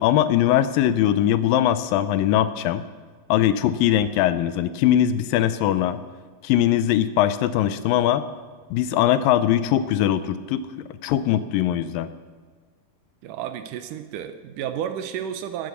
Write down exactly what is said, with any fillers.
Ama üniversitede diyordum ya bulamazsam hani ne yapacağım? Aga çok iyi denk geldiniz. Hani kiminiz bir sene sonra, kiminizle ilk başta tanıştım ama biz ana kadroyu çok güzel oturttuk. Çok mutluyum o yüzden. Ya abi kesinlikle. Ya bu arada şey olsa da